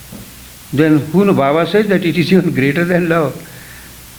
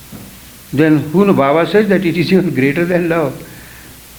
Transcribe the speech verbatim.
Then Purna Baba says that it is even greater than love.